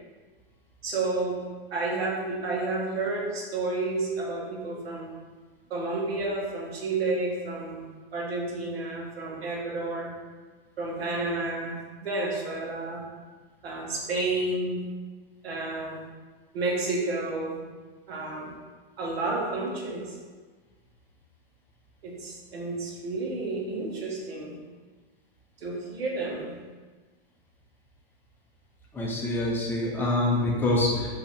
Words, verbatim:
So I have I have heard stories about people from Colombia, from Chile, from Argentina, from Ecuador, from Panama, Venezuela, uh, Spain, uh, Mexico, um, a lot of countries. It's and it's really interesting to hear them. I see, I see. Um, because